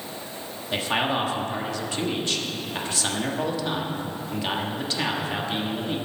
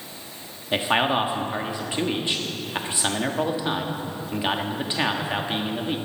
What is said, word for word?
They filed off in parties of two each, after some interval of time, and got into the town without being in the lead.